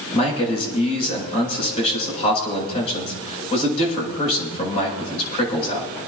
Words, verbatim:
Mike, at his ease and unsuspicious of hostile intentions, was a different person from Mike with his prickles out.